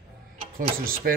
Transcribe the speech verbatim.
Closest spin.